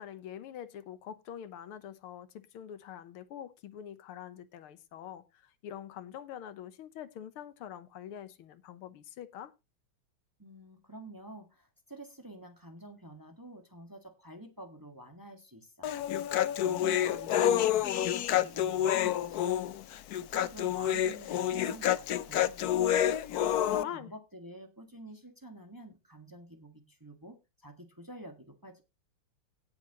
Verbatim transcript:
말에 예민해지고 걱정이 많아져서 집중도 잘 안 되고 기분이 가라앉을 때가 있어. 이런 감정 변화도 신체 증상처럼 관리할 수 있는 방법이 있을까? 음, 그럼요. 스트레스로 인한 감정 변화도 정서적 관리법으로 완화할 수 있어요. You got to it, oh, you got to it, oh, you got to it, oh, you got to, got to it, oh. 이런 정말? 방법들을 꾸준히 실천하면 감정 기복이 줄고 자기 조절력이 높아집니다.